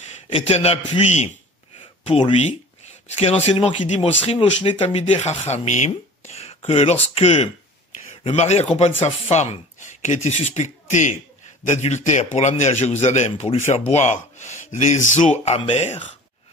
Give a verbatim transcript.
est un appui pour lui, parce qu'il y a un enseignement qui dit Mosrin lo shne tamidei chachamim, que lorsque le mari accompagne sa femme qui a été suspectée d'adultère pour l'amener à Jérusalem, pour lui faire boire les eaux amères,